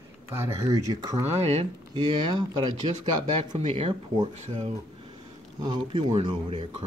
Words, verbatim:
If I'd have heard you crying, yeah, but I just got back from the airport, so I hope you weren't over there crying.